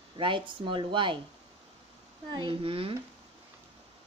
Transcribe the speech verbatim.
Write small y. Y. Mm-hmm.